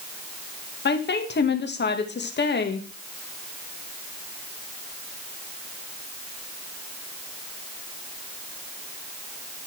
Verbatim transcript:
I thanked him and decided to stay.